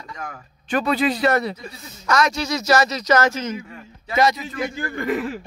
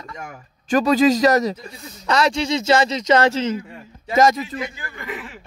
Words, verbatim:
चुप छी चाची आ छी चाची चाची चाची चुप